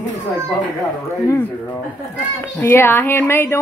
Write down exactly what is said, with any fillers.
Looks like Bubba got a razor, huh? Yeah, handmade the